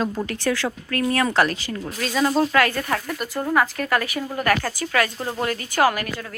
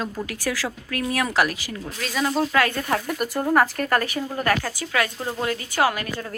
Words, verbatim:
বুটিক্সের সব প্রিমিয়াম কালেকশনগুলো রিজনেবল প্রাইসে থাকবে। তো চলুন আজকের কালেকশনগুলো দেখাচ্ছি, প্রাইসগুলো বলে দিচ্ছি। অনলাইনের জন্য